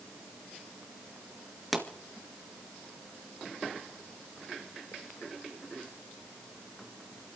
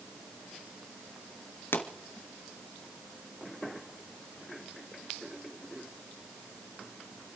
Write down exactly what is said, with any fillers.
(no speech)